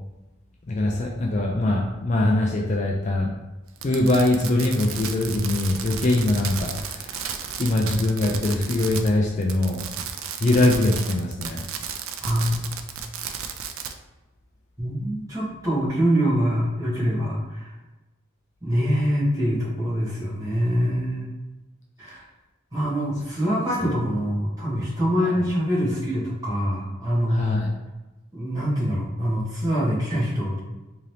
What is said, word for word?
だからさ、なんかまあ、まあ話していただいた、Uber Eatsドリームを聞いたときに、余計今なんか、今自分がやってる副業に対しての揺らぎが来てますね。ちょっと給料が良ければ、ねえっていうところですよね。まあ、あの、ツアーガイドとかも多分人前で喋るスキルとか、あの、はい。なんていうんだろう、あの、ツアーで来た人